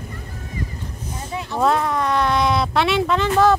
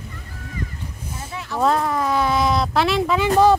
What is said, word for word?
Wah, panen panen Bob.